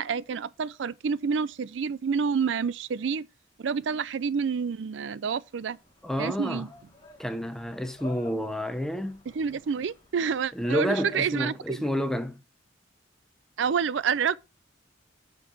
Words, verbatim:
كانوا ابطال خارقين وفي منهم شرير وفي منهم مش شرير، ولو بيطلع حديد من ضوافره ده. كان اسمه ايه؟ اه كان آه، اسمه آه، ايه الفيلم ده اسمه ايه؟ انا مش لوجان، فاكره اسمه انا اسمه اسمه لوجان. اول الراجل